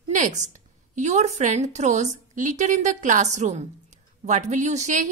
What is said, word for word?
Next, your friend throws litter in the classroom. What will you say?